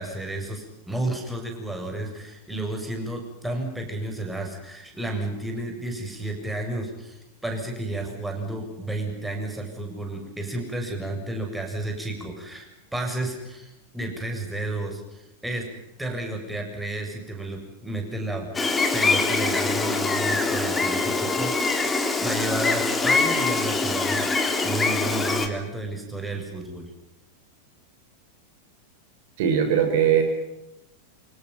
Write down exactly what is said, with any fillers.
hacer esos monstruos de jugadores y luego siendo tan pequeños de edad. Lamine tiene diecisiete años, parece que ya jugando veinte años al fútbol. Es impresionante lo que hace ese chico. Pases de tres dedos, es, te regotea tres y te me lo- mete la pelota en el ángulo muy fuerte. Ese chico va a llevar a España y a Barcelona muy, muy, muy alto de la historia del fútbol. Sí, yo creo que